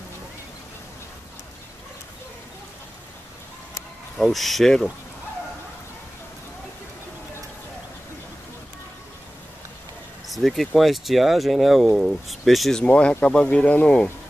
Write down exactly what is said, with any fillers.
Olha o cheiro. Você vê que com a estiagem, né, os peixes morrem, acaba virando